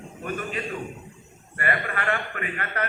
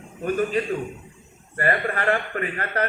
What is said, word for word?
Untuk itu, saya berharap peringatan